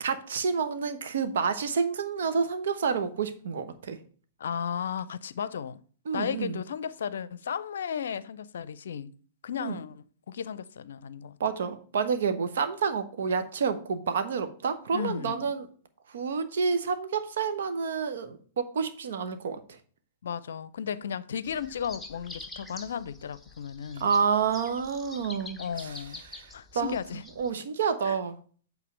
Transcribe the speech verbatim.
같이 먹는 그 맛이 생각나서 삼겹살을 먹고 싶은 것 같아. 아, 같이, 맞아. 응, 나에게도 응. 삼겹살은 쌈의 삼겹살이지, 응. 그냥 고기 삼겹살은 아닌 것 같아. 맞아. 만약에 뭐 쌈장 없고 야채 없고 마늘 없다? 그러면 음, 나는 굳이 삼겹살만은 먹고 싶진 않을 것 같아. 맞아. 근데 그냥 들기름 찍어 먹는 게 좋다고 하는 사람도 있더라고, 보면은. 아, 어, 나, 신기하지? 어, 신기하다.